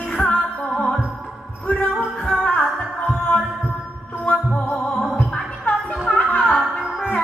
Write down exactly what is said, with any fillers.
ข้าก่อนเพราะข้าตะกอนตัวก่อน